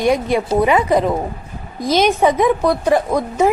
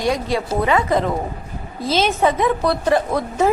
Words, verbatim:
यज्ञ पूरा करो। ये सगर पुत्र उद्दंड